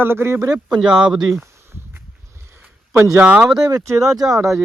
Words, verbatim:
ਗੱਲ ਕਰੀਏ ਵੀਰੇ ਪੰਜਾਬ ਦੀ, ਪੰਜਾਬ ਦੇ ਵਿੱਚ ਇਹਦਾ ਝਾੜ ਆ